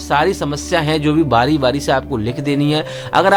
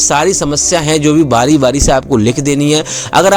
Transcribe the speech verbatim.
सारी समस्या है जो भी बारी बारी से आपको लिख देनी है। अगर